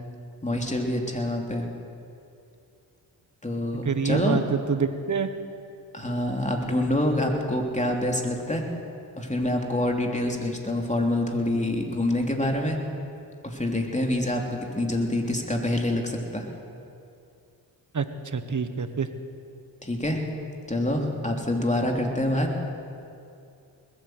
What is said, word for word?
Moisture भी अच्छा है वहाँ पे। तो गरीब चलो। आदत तो दिखते हैं। हाँ आप ढूंढो आपको क्या बेस्ट लगता है, और फिर मैं आपको और डिटेल्स भेजता हूँ फॉर्मल थोड़ी घूमने के बारे में, और फिर देखते हैं वीज़ा आपको कितनी जल्दी किसका पहले लग सकता है। अच्छा ठीक है फिर। ठीक है, चलो आपसे दोबारा करते हैं बात।